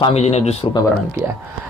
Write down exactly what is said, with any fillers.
स्वामी जी ने जिस रूप में वर्णन किया है।